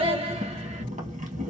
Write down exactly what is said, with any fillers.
(no speech)